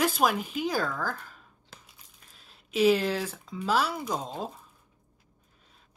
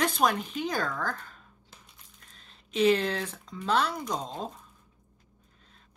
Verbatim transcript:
This one here is mango